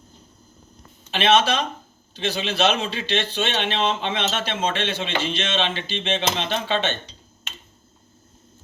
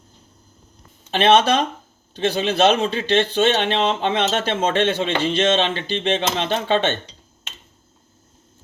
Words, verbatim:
आनी आतां तुगे सगळें जाल मोठी टेस्ट चोय आनी आमी आतां तें मोटेले सगळे जिंजर आनी टी बॅग आमी आतां काटाय.